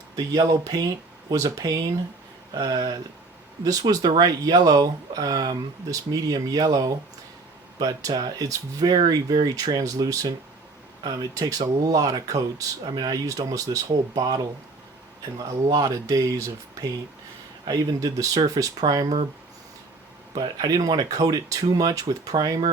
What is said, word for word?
The yellow paint was a pain. Uh, this was the right yellow, um, this medium yellow, but uh, it's very, very translucent. Um, it takes a lot of coats. I mean, I used almost this whole bottle and a lot of days of paint. I even did the surface primer, but I didn't want to coat it too much with primer.